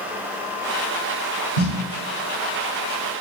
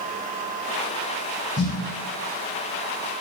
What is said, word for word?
(no speech)